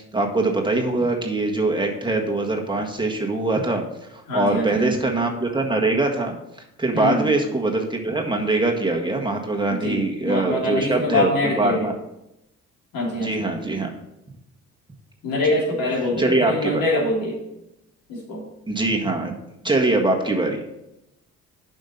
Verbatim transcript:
तो आपको तो पता ही होगा कि ये जो एक्ट है दो हज़ार पाँच से शुरू हुआ था। हाँ जी, और हाँ पहले जी। इसका नाम जो था नरेगा था। फिर बाद में हम्म। इसको बदल के जो है मनरेगा किया गया। महात्मा जी। गांधी महात्मा अ, जो गांधी जी शब्द है बाद में उसको बार बार। हाँ जी, हाँ जी जी। हाँ, जी हाँ। नरेगा इसको पहले बोलते थे, चलिए फिर ये आपकी बारी। मनरेगा बोल दिए इसको। जी हाँ, चलिए अब आपकी बारी।